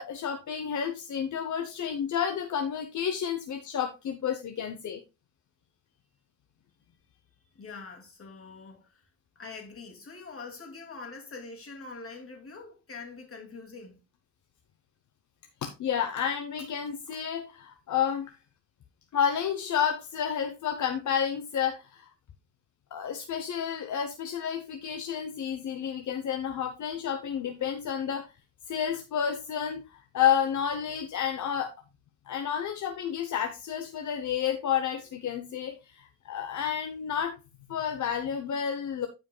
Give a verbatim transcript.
shopping helps introverts to enjoy the conversations with shopkeepers, we can say. Yeah, so I agree. So you also give honest suggestion online review can be confusing. Yeah, and we can say uh, online shops uh, help for comparing uh, uh, special uh, specialifications easily, we can say. And offline shopping depends on the salesperson uh, knowledge, and uh, and online shopping gives access for the rare products, we can say, uh, and not for valuable